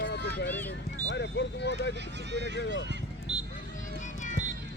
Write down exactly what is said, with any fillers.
Hayır, portu mu odaydı, küçük oyuna geliyor.